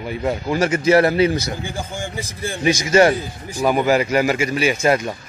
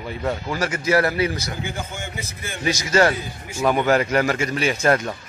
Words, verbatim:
الله يبارك. والمرقد ديالها منين المسرح؟ المرقد اخويا بني شكدال. بني شكدال. اللهم بارك لها، مرقد مليح تعادله.